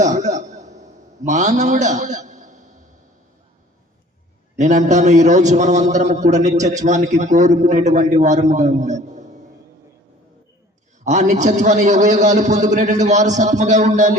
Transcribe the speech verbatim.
మానవుడా. నేనంటాను, ఈ రోజు మనం అందరం కూడా నిత్యత్వానికి కోరుకునేటువంటి వారముగా ఉండాలి. ఆ నిత్యత్వాన్ని యుగ యుగాలు పొందుకునేటువంటి వారసత్వముగా ఉండాలి.